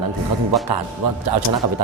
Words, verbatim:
นั้นถึงเขาถึงประกาศว่าจะเอาชนะกับอิตา